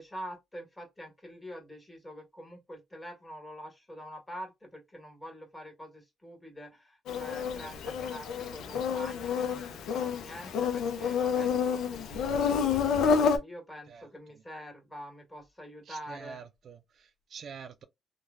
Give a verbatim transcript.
chat, infatti anche lì ho deciso che comunque il telefono lo lascio da una parte perché non voglio fare cose stupide, cioè prendere un attimo il compagno, niente, perché io penso certo. che mi serva, mi possa aiutare. Certo, certo.